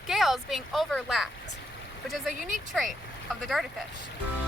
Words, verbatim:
scales being overlapped, which is a unique trait of the darterfish.